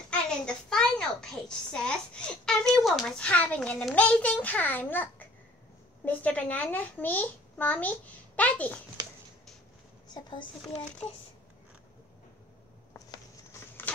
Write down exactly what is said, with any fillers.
And then the final page says, everyone was having an amazing time. Look, Mister Banana, me, Mommy, Daddy. Supposed to be like this.